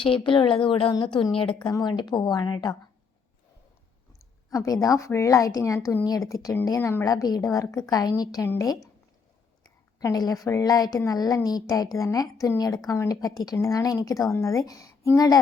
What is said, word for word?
ഷേപ്പിലുള്ളത് കൂടെ ഒന്ന് തുന്നിയെടുക്കാൻ വേണ്ടി പോവുകയാണ് കേട്ടോ. അപ്പോൾ ഇതാ ഫുള്ളായിട്ട് ഞാൻ തുന്നിയെടുത്തിട്ടുണ്ട്. നമ്മളെ ബീഡ് വർക്ക് കഴിഞ്ഞിട്ടുണ്ട്. കണ്ടില്ലേ, ഫുള്ളായിട്ട് നല്ല നീറ്റായിട്ട് തന്നെ തുന്നിയെടുക്കാൻ വേണ്ടി പറ്റിയിട്ടുണ്ടെന്നാണ് എനിക്ക് തോന്നുന്നത്. നിങ്ങളുടെ